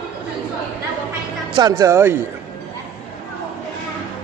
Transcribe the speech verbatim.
站着而已。